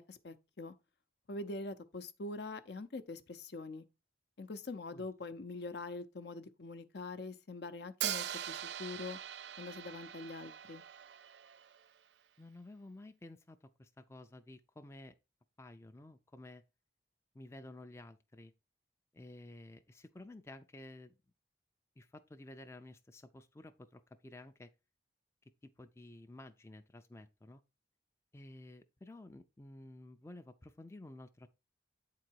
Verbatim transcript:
a specchio, puoi vedere la tua postura e anche le tue espressioni. In questo Mh. modo puoi migliorare il tuo modo di comunicare e sembrare anche molto più sicuro quando sei davanti agli altri. Non avevo mai pensato a questa cosa di come appaio, no, come mi vedono gli altri. Ehm, e sicuramente anche il fatto di vedere la mia stessa postura potrò capire anche che tipo di immagine trasmetto, no, ehm, però, mhmm, volevo approfondire un altro